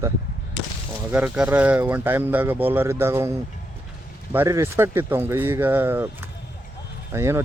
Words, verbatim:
ಅಗರ್ಕರ ಒಂದು ಟೈಮ್ದಾಗ ಬೌಲರ್ ಇದ್ದಾಗ ಅವ್ನು ಭಾರಿ ರೆಸ್ಪೆಕ್ಟ್ ಇತ್ತು ಅವಂಗೆ. ಈಗ ಏನೋ